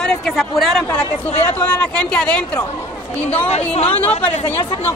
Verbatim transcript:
Que se apuraran para que subiera toda la gente adentro. Y no, y no, no, pero el señor no